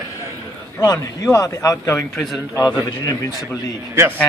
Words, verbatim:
Ron, you are the outgoing president of the Virginia Municipal League. Yes. And